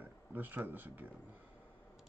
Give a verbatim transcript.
Let's try this again.